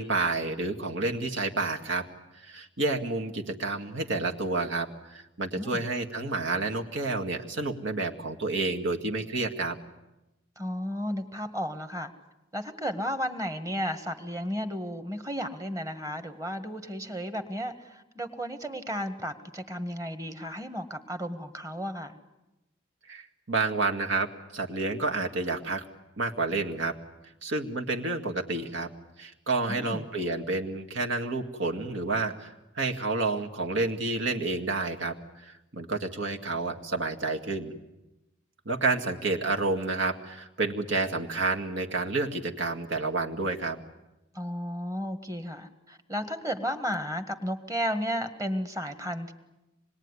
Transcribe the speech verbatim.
ป่ายหรือของเล่นที่ใช้ปากครับแยกมุมกิจกรรมให้แต่ละตัวครับมันจะช่วยให้ทั้งหมาและนกแก้วเนี่ยสนุกในแบบของตัวเองโดยที่ไม่เครียดครับ อ๋อนึกภาพออกแล้วค่ะแล้วถ้าเกิดว่าวันไหนเนี่ยสัตว์เลี้ยงเนี่ยดูไม่ค่อยอยากเล่นอะนะคะหรือว่าดูเฉยๆแบบเนี้ยเราควรที่จะมีการปรับกิจกรรมยังไงดีคะให้เหมาะกับอารมณ์ของเขาอะค่ะบางวันนะครับสัตว์เลี้ยงก็อาจจะอยากพักมากกว่าเล่นครับซึ่งมันเป็นเรื่องปกติครับก็ให้ลองเปลี่ยนเป็นแค่นั่งลูบขนหรือว่าให้เขาลองของเล่นที่เล่นเองได้ครับมันก็จะช่วยให้เขาอะสบายใจขึ้นแล้วการสังเกตอารมณ์นะครับเป็นกุญแจสำคัญในการเลือกกิจกรรมแต่ละวันด้วยครับ อ๋อโอเคค่ะแล้วถ้าเกิดว่าหมากับนกแก้วเนี่ยเป็นสายพันธุ์